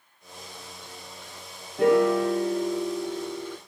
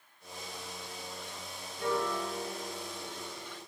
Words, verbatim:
(no speech)